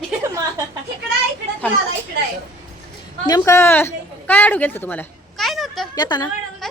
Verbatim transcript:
नेमकं काय अडू गेलं तुम्हाला? काय नव्हतं येताना?